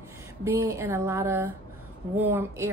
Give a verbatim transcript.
being in a lot of warm areas.